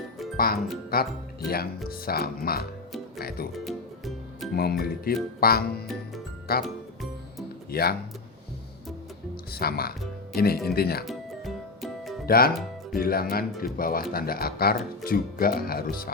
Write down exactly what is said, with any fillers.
pangkat yang sama. Nah itu, memiliki pangkat yang sama. Ini intinya. Dan bilangan di bawah tanda akar juga harus sama.